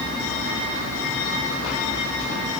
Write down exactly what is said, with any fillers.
(no speech)